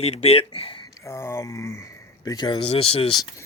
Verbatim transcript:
little bit um, because this is